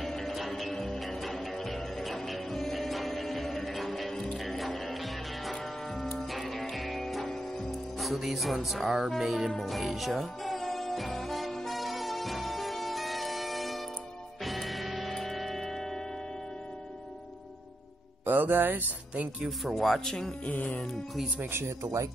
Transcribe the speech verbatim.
So these ones are made in Malaysia. Well guys, thank you for watching, and please make sure to hit the like